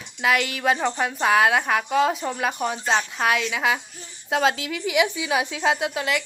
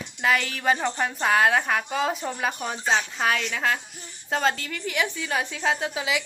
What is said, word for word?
ในวันออกพรรษานะคะก็ชมละครจากไทยนะคะสวัสดีพี่พีเอฟซีหน่อยสิคะเจ้าตัวเล็ก